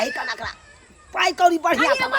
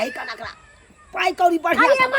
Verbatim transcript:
Ai kana kra. Pai kau ni बढ़िया.